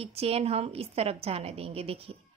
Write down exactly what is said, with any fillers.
Chain हम इस तरफ जाने देंगे। देखिए